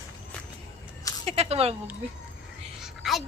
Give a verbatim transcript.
বড় বকবি